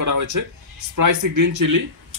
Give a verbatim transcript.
করা হয়েছে spicy green chilli